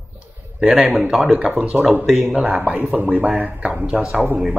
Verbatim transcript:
Thì ở đây mình có được cặp phân số đầu tiên đó là bảy phần mười ba cộng cho sáu phần mười ba.